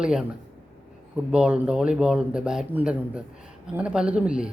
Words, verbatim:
കളിയാണ്. ഫുട്ബോളുണ്ട്, വോളിബോളുണ്ട്, ബാഡ്മിൻ്റനുണ്ട്, അങ്ങനെ പലതുമില്ലേ.